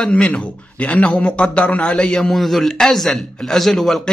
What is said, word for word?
منه لأنه مقدر علي منذ الأزل. الأزل هو القيم